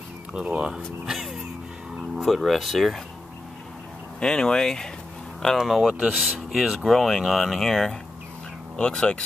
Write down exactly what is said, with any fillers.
little uh, footrest here. Anyway, I don't know what this is growing on here. It looks like